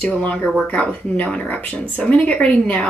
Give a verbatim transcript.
do a longer workout with no interruptions. So I'm gonna get ready now.